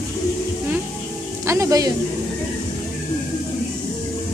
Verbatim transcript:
Hmm? Ano ba yun?